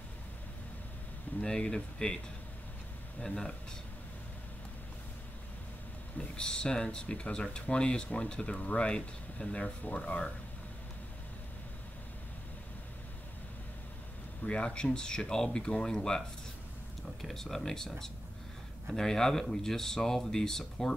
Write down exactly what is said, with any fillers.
negative eight. And that makes sense because our twenty is going to the right, and therefore our reactions should all be going left. Okay, so that makes sense. And there you have it. We just solved the support